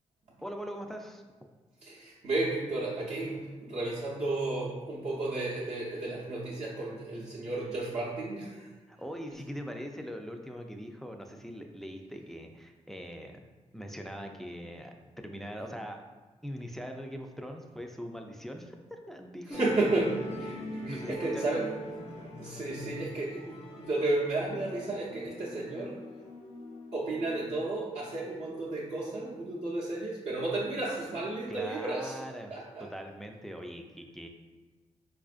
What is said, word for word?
Hola, Pablo, ¿cómo estás? Ve, Víctor, aquí revisando un poco de, de- de las noticias con el señor Josh Martin. Oye, sí, ¿qué te parece lo, lo último que dijo? No sé si le- leíste que eh, mencionaba que terminar, o sea, iniciar Game of Thrones fue su maldición, dijo. No sé si Es que, ¿sabes? escuchaste. Sí, sí, es que lo que me da a mí la risa es que este señor opina de todo, hace un montón de cosas, un montón de series, pero no termina sus malditos libros. Claro, totalmente. Oye, que, que